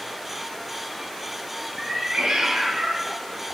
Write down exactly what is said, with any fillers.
(no speech)